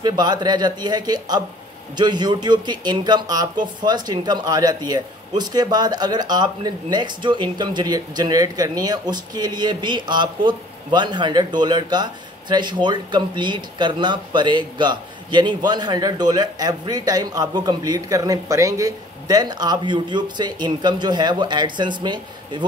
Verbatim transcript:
पे बात रह जाती है कि अब जो YouTube की इनकम आपको फर्स्ट इनकम आ जाती है, उसके बाद अगर आपने नेक्स्ट जो इनकम जनरेट करनी है उसके लिए भी आपको सौ डॉलर का थ्रेश होल्ड कंप्लीट करना पड़ेगा। यानी सौ डॉलर एवरी टाइम आपको कंप्लीट करने पड़ेंगे, देन आप YouTube से इनकम जो है वो एडसेंस में वो